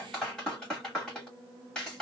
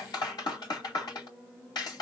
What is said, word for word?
(no speech)